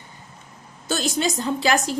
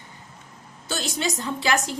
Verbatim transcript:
तो इसमें हम क्या सीख